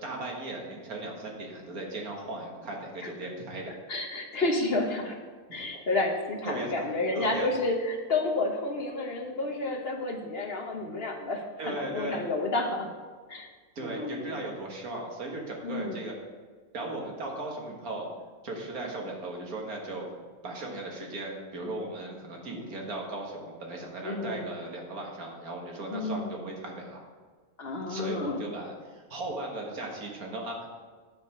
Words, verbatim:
大半夜凌晨两三点都在街上晃悠，看哪个酒店开着。确实有点儿有点儿奇特别惨葩的感觉，人特别惨。家都是灯火通明的日子，都是在过节，然后你们两个在马路上对对。游荡。对，你就知道有多失望，所以就整个这嗯。个然后我们到高雄以后，就实在受不了了，我就说那就把剩下的时间比如说我们可能第五天到高雄，本来想在那儿待嗯。个两个晚上，然后我们就说那算了，嗯。就回台北了。所以我们啊。就把后半个的假期全都安